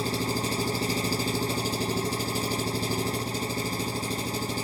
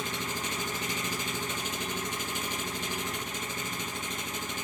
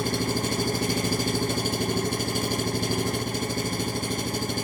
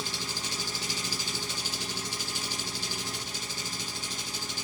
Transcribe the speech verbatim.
(no speech)